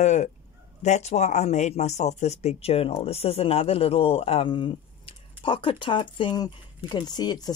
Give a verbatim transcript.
So that's why I made myself this big journal. This is another little um, pocket type thing. You can see it's a